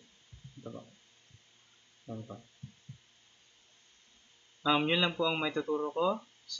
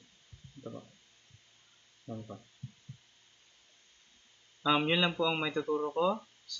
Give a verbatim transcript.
Ito po. Yan po. Um, yun lang po ang may tuturo ko